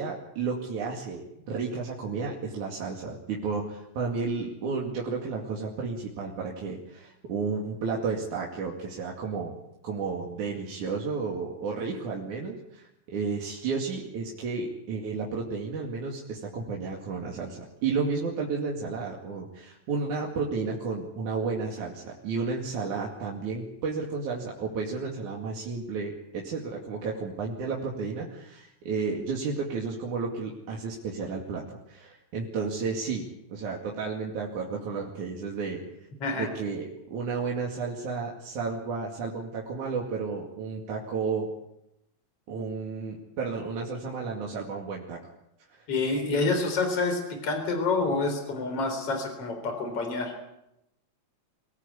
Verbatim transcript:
lo que hace rica esa comida es la salsa. Tipo, para mí, el, un, yo creo que la cosa principal para que un plato destaque o que sea como, como delicioso o, o rico al menos, eh, sí o sí es que eh, la proteína al menos está acompañada con una salsa. Y lo mismo tal vez la ensalada, o una proteína con una buena salsa. Y una ensalada también puede ser con salsa o puede ser una ensalada más simple, etcétera, como que acompaña la proteína. Eh, yo siento que eso es como lo que hace especial al plato. Entonces sí, o sea, totalmente de acuerdo con lo que dices de, de que una buena salsa salva, salva un taco malo, pero un taco, un, perdón, una salsa mala no salva un buen taco. ¿Y, y allá su salsa es picante, bro, o es como más salsa como para acompañar?